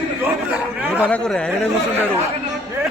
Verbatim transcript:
మన హైరాణ కూర్చుంటాడు.